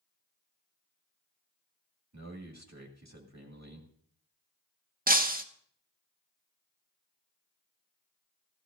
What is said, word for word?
No use, Drake, he said dreamily.